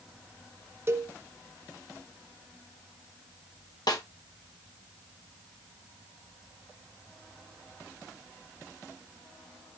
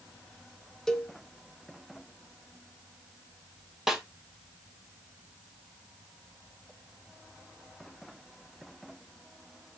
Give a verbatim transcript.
(no speech)